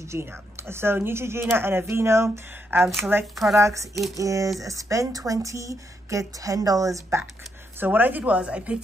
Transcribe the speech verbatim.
Neutrogena. So Neutrogena and Aveeno um, select products. It is spend twenty, get ten dollars back. So what I did was I picked